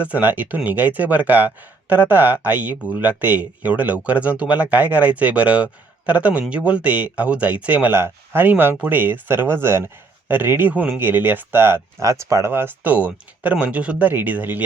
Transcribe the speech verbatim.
ना इथून निघायचंय बरं का. तर आता आई बोलू लागते, "एवढं लवकर जाऊन तुम्हाला काय करायचंय बरं?" तर आता मंजू बोलते, "अहो जायचंय मला." आणि मग पुढे सर्वजण रेडी होऊन गेलेले असतात. आज पाडवा असतो, तर मंजूसुद्धा रेडी झालेली